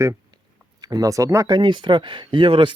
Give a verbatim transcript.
У нас одна каністра євро